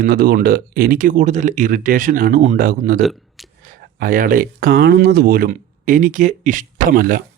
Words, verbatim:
എന്നതുകൊണ്ട് എനിക്ക് കൂടുതൽ ഇറിറ്റേഷനാണ് ഉണ്ടാകുന്നത്. അയാളെ കാണുന്നത് പോലും എനിക്ക് ഇഷ്ടമല്ല.